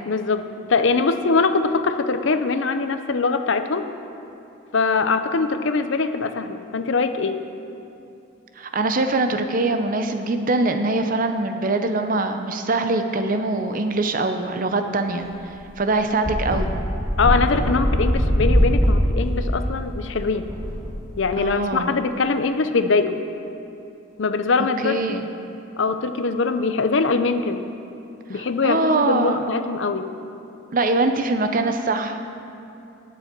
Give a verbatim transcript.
بالضبط. يعني بُصّي، هو أنا كنت بافكّر في تركيا بما إن عندي نفس اللغة بتاعتهم، فأعتقد إن تركيا بالنسبة لي هتبقى سهلة، فأنتِ رأيِك إيه؟ أنا شايفة إن تركيا مناسب جدًا، لإن هي فعلًا من البلاد اللي هُم مش سهل يتكلموا English أو لغات تانية، فده هيساعدِك أوي. آه، أنا عايزة أقول لِك إن هُم في الEnglish بيني وبينِك هُم في الEnglish أصلًا مش حلوين، يعني لمّا بيسمعوا حد آه، بيتكلم English بيتضايقوا، هُم بالنسبة لهم التركي أوكي. آه، التركي بالنسبة لهم بيح زي الألمان كده، بيحبوا يعتزّوا باللغة آه، بتاعتهم أوي. لأ يبقى أنتِ في المكان الصح.